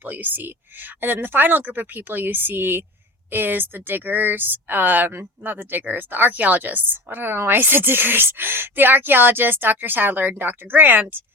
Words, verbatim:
people you see. And then the final group of people you see is the diggers, um, not the diggers, the archaeologists. I don't know why I said diggers. The archaeologists, Doctor Sadler and Doctor Grant,